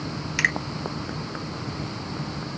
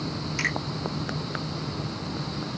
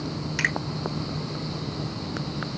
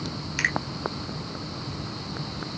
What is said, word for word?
(no speech)